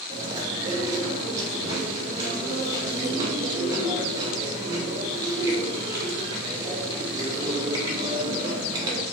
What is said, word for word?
(no speech)